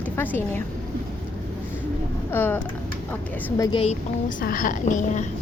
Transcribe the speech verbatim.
Aktivasi ini ya. Uh, Oke, okay, sebagai pengusaha nih ya,